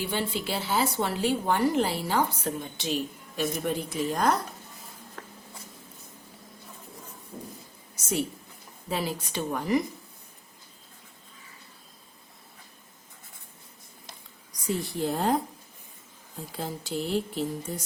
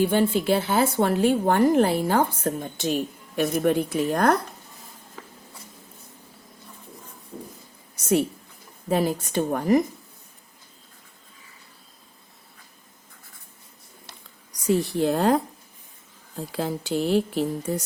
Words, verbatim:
Given figure has only one line of symmetry. Everybody clear? See the next one. See here, I can take in this